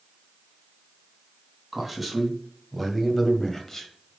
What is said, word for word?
Cautiously lighting another match.